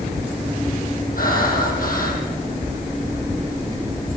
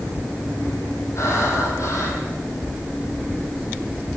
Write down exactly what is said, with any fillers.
(no speech)